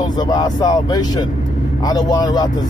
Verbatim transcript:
of our salvation. I don't want to have to